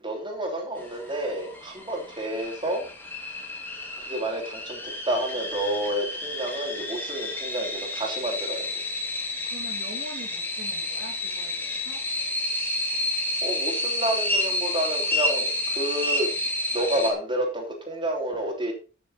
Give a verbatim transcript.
넣는 건 상관없는데 한 번 돼서 그게 만약에 당첨됐다 하면 너의 통장은 이제 못 쓰는 통장이 돼서 다시 만들어야 돼. 그러면 영원히 못 쓰는 거야? 그거에 대해서? 어, 못 쓴다는 개념보다는 그냥 그 너가 만들었던 그 통장으로 어디에